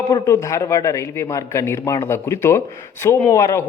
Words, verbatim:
Kolhapur to Dharwad railway ಮಾರ್ಗ ನಿರ್ಮಾಣದ ಕುರಿತು ಸೋಮವಾರ